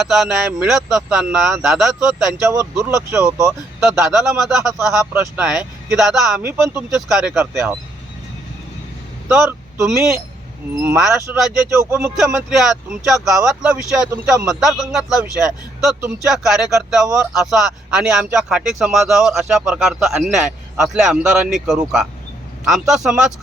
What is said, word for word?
न्याय मिळत नसताना दादाचं त्यांच्यावर दुर्लक्ष होतं. तर दादाला माझा असा हा प्रश्न आहे की दादा, आम्ही पण तुमचेच कार्यकर्ते आहोत. तर तुम्ही महाराष्ट्र राज्याचे उपमुख्यमंत्री आहात, तुमच्या गावातला विषय आहे, तुमच्या मतदारसंघातला विषय आहे, तर तुमच्या कार्यकर्त्यावर असा आणि आमच्या खाटीक समाजावर अशा प्रकारचा अन्याय असल्या आमदारांनी करू का? आमचा समाज